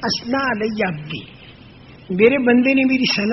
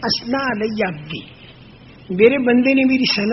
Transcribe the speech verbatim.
असना अलैया अब्दी, मेरे बंदे ने मेरी सना